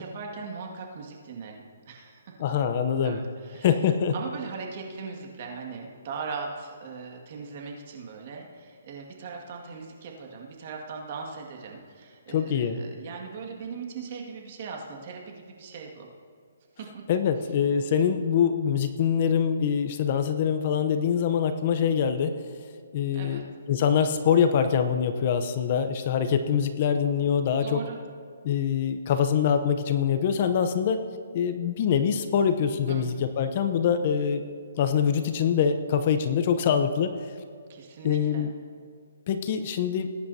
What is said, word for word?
Yaparken muhakkak müzik dinlerim. Aha, anladım. Ama böyle hareketli müzikler, hani, daha rahat, ııı, temizlemek için böyle. Eee, bir taraftan temizlik yaparım, bir taraftan dans ederim. Çok iyi. Eee, yani, böyle, benim için şey gibi bir şey aslında, terapi gibi bir şey bu. Evet, eee, senin bu müzik dinlerim, iii, işte, dans ederim falan dediğin zaman aklıma şey geldi. İii, Evet. insanlar spor yaparken bunu yapıyor aslında. İşte, hareketli müzikler dinliyor, daha çok, Doğru. iii, kafasını dağıtmak için bunu yapıyor. Sen de aslında, eee, bir nevi spor yapıyorsun Hı temizlik hı. yaparken. Bu da, eee, aslında vücut için de kafa için de çok sağlıklı. Kesinlikle. Emm, peki şimdi